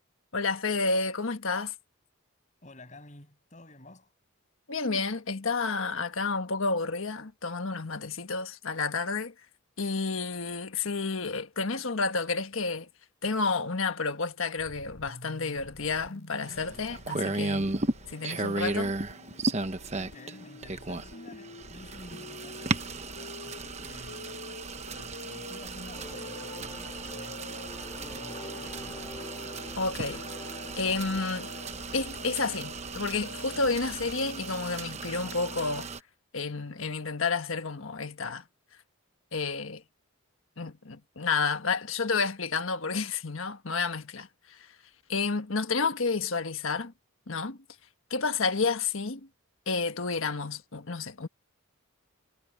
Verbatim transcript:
Hola Fede, ¿cómo estás? Hola Cami, ¿todo bien vos? Bien, bien. Estaba acá un poco aburrida, tomando unos matecitos a la tarde. Y si tenés un rato, ¿querés que tengo una propuesta creo que bastante divertida para hacerte? Así Aquarium que si tenés un rato. Curator sound effect. Take one. Ok. Em, es, es así, porque justo vi una serie y como que me inspiró un poco en, en intentar hacer como esta... eh, n- n- nada, yo te voy explicando porque si no me voy a mezclar. Em, nos tenemos que visualizar, ¿no? ¿Qué pasaría si eh, tuviéramos, no sé,